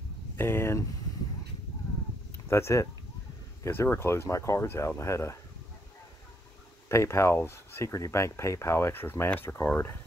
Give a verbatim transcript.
And that's it. Because they were closing my cards out. And I had a PayPal's, Security Bank PayPal Extras MasterCard.